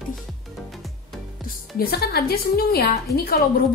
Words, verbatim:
Terus biasa kan Adja senyum ya. Ini kalau berhubungan